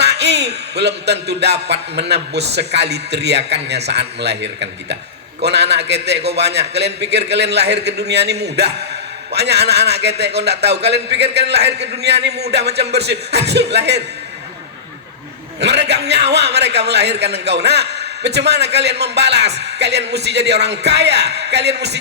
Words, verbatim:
Ai belum tentu dapat menembus sekali teriakannya saat melahirkan kita. Kau anak ketek kau banyak, kalian pikir kalian lahir ke dunia ini mudah? Banyak anak-anak ketek kau tidak tahu, kalian pikir kalian lahir ke dunia ini mudah macam bersih? Hasil lahir. Meregang nyawa mereka melahirkan engkau. Nah, bagaimana kalian membalas? Kalian mesti jadi orang kaya, kalian mesti